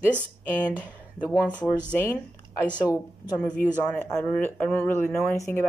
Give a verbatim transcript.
this and the one for Zane. I saw some reviews on it. I, re I don't really know anything about